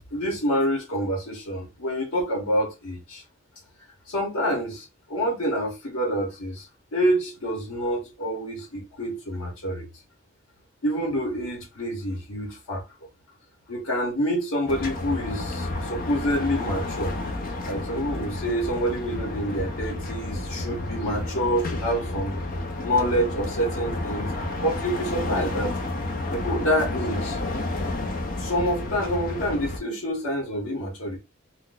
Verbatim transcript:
This marriage conversation, when you talk about age, sometimes one thing I've figured out is age does not always equate to maturity, even though age plays a huge factor. You can meet somebody who is supposedly mature. Like some people will say somebody who is maybe in their thirties should be mature, should have some knowledge of certain things. But you'll be surprised that people that age, some of the time, some of the time they still show signs of immaturity.